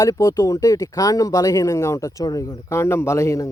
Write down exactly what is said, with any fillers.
కాలిపోతూ ఉంటే ఇటు కాండం బలహీనంగా ఉంటుంది. చూడండి, కాండం బలహీనంగా